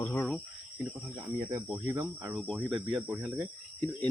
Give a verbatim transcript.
নধৰোঁ, কিন্তু কথা আমি ইয়াতে বহি পাম আৰু বহি বিৰাট বঢ়িয়া লাগে। কিন্তু